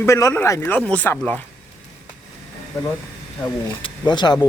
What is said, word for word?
เป็นรถอะไรนี่รถหมูสับเหรอเป็นรถชาบูรถชาบู